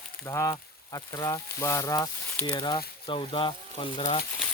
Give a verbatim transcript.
दहा, अकरा, बारा, तेरा, चौदा, पंधरा,